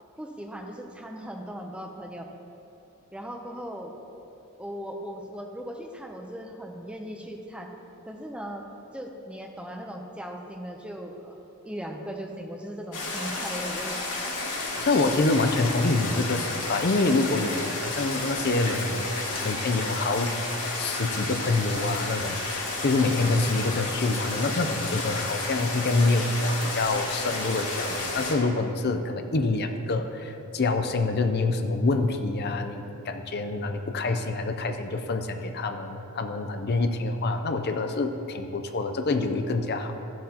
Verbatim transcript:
不喜欢就是参很多很多朋友，然后过后我我我我如果去参，我是很愿意去参，可是呢，就你也懂啊，那种交心的就一两个就行，我就是这种心态的人。但我其实完全同意你这个想法，因为如果你好像那些人每天有好十几个朋友啊，那种就是每天跟十几个朋友去玩的，那那种其实好像应该没有比较深入的交流。但是如果你是可能一两个交心的，就你有什么问题呀、啊，你感觉哪里不开心还是开心，就分享给他们，他们很愿意听的话，那我觉得是挺不错的，这个友谊更加好。